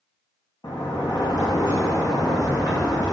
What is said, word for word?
(no speech)